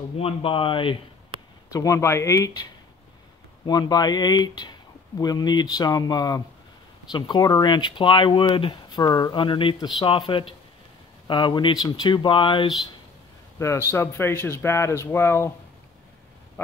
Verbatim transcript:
a one by it's a one by eight. One by eight. We'll need some uh, some quarter inch plywood for underneath the soffit. Uh, we need some two bys. The sub fascia is bad as well.